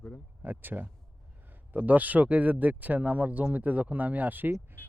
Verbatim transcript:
আচ্ছা, তো দর্শক এই যে দেখছেন আমার জমিতে যখন আমি আসি